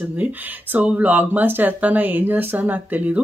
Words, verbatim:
So vlog mass చేస్తానా ఏం చేస్తానో నాకు తెలీదు.